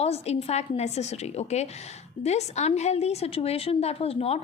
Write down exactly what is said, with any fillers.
was in fact necessary. Okay, this unhealthy situation that was not